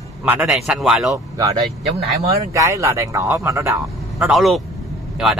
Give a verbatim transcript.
mà nó đèn xanh hoài luôn. Rồi đây giống nãy mới cái là đèn đỏ mà nó đỏ nó đỏ luôn. Rồi